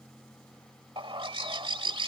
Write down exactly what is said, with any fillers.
(no speech)